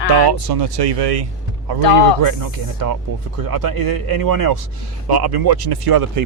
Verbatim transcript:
Darts on the T V. I really darts. regret not getting a dartboard for Christmas. I don't. Is there anyone else? Like I've been watching a few other people.